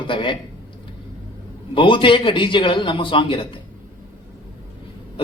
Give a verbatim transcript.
ಬಹುತೇಕ ಡಿಜೆಗಳಲ್ಲಿ ನಮ್ಮ ಸಾಂಗ್ ಇರುತ್ತೆ.